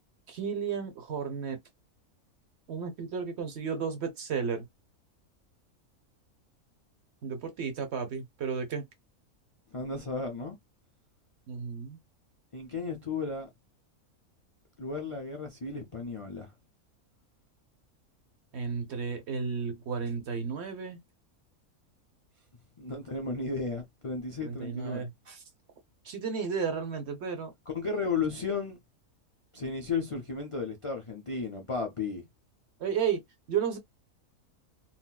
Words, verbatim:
Killian Jornet, un escritor que consiguió dos bestsellers. Un deportista, papi. ¿Pero de qué? Andás a ver, ¿no? Ujú. ¿En qué año estuvo la lugar la Guerra Civil Española? Entre el cuarenta y nueve, No tenemos ni idea. treinta y seis, treinta y nueve. treinta y nueve. Sí tenía idea realmente, pero ¿Con qué revolución se inició el surgimiento del Estado argentino, papi? ¡Ey, ey! Yo no sé.